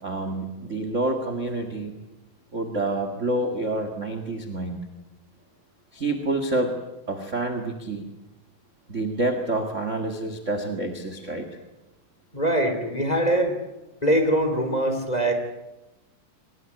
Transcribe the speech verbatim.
um, the lore community would uh, blow your nineties mind. He pulls up a fan wiki. The depth of analysis doesn't exist, right? Right, we had a playground rumors like